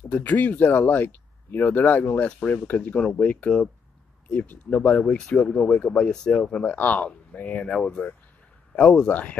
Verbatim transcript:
the dreams that I like, you know, they're not gonna last forever because you're gonna wake up. If nobody wakes you up, you're gonna wake up by yourself and like, oh man, that was a that was a